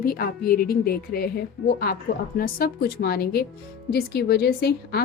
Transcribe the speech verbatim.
भी आप ये रीडिंग देख रहे हैं वो आपको अपना सब कुछ मानेंगे, जिसकी वजह से आप